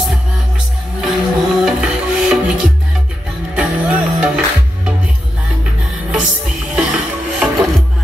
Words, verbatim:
Estaba buscando amor, ni quitarte pantalón, pero la luna no espera.